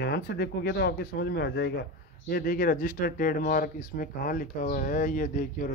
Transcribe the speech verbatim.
ध्यान से देखोगे तो आपके समझ में आ जाएगा। ये देखिए रजिस्टर ट्रेडमार्क, इसमें कहाँ लिखा हुआ है, ये देखिए